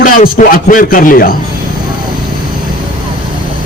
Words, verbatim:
उसको अक्वायर कर लिया।